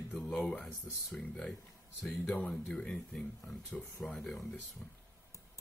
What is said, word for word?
the low as the swing day, so you don't want to do anything until Friday on this one.